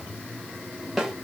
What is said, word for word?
(no speech)